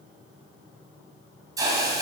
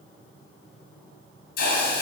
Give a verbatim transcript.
(no speech)